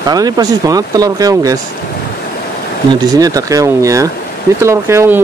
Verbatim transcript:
Karena ini persis banget telur keong, guys. Nah, di sini ada keongnya. Ini telur keong